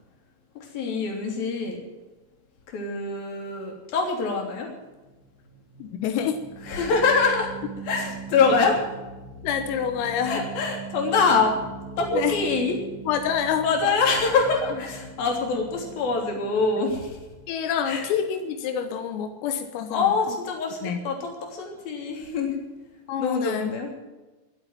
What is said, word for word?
혹시 이 음식 그 떡이 들어가나요? 네. 들어가요? 네, 들어가요. 정답! 떡볶이! 네. 맞아요. 맞아요? 아, 저도 먹고 싶어가지고. 이랑 튀김이 지금 너무 먹고 싶어서. 아, 진짜 맛있겠다. 네. 떡떡 순티. 어, 너무 네. 좋은데요?